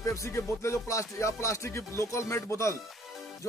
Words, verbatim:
Pepsi की बोतलें जो प्लास्टिक या प्लास्टिक की लोकल मेड बोतल जो